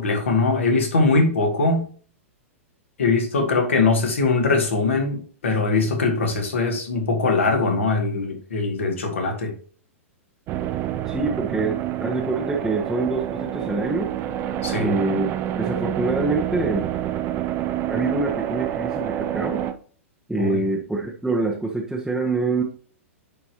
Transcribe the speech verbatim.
Complejo, ¿no? He visto muy poco. He visto, creo que no sé si un resumen, pero he visto que el proceso es un poco largo, ¿no? El, el del chocolate. Sí, porque haz de cuenta que son dos cosechas al año. Sí. Eh, desafortunadamente ha habido una pequeña crisis de cacao. Uy, Eh, por ejemplo, las cosechas eran en